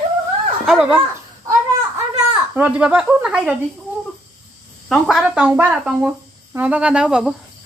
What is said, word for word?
Ơ bà ba. Roti bà ba. Ú nó hay rồi đi. Tông khóa đó tông ba là tông vô. Nó tao cái đâu bà ba.